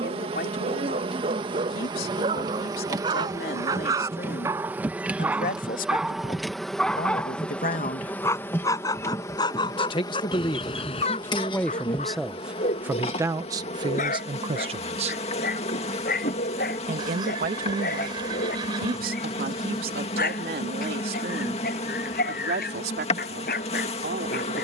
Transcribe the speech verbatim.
White wolf, leaps and leaps to ten men lay strewn. A dreadful spectacle, all over the ground. It takes the believer completely away from himself, from his doubts, fears and questions. And in the white moonlight, heaps upon heaps of dead men lay strewn. A dreadful spectacle, all over the